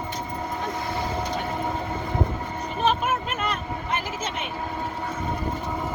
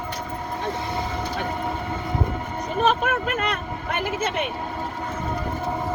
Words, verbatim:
শুধু অপর উঠবে না, পায়ে লেগে যাবে।